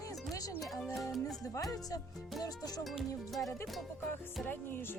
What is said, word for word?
Вони зближені, але не зливаються. Вони розташовані в два ряди по боках середньої жилки.